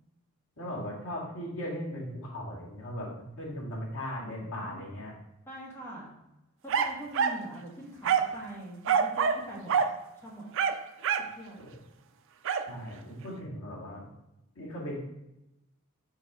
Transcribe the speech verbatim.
แล้วแบบว่าชอบที่เที่ยวที่เป็นภูเขาอะไรเงี้ยแบบขึ้นชมธรรมชาติเดินป่าอะไรเงี้ยไปค่ะเข้าไปผู้ชายเหนือหรือขึ้นเขาไปไปหมดชอบหมดเที่ยวใช่พูดถึงแบบว่าพี่เคยไป